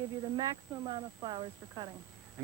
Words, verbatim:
Give you the maximum amount of flowers for cutting.